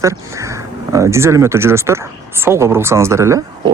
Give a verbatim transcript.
жүз элүү метр жүрөсүздөр, солго бурулсаңыздар эле